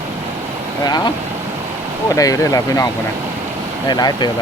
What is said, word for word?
เออเอาโอ้ได้ได้แล้วพี่น้องคนนั้นได้หลายเติบ